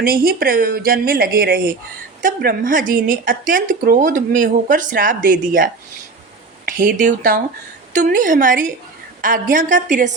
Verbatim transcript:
अपने ही प्रयोजन में लगे रहे। तब ब्रह्मा जी ने अत्यंत क्रोध में होकर श्राप दे दिया, हे देवताओं, तुमने हमारी आज्ञा का तिरस्कार